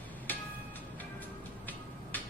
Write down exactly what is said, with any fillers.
(no speech)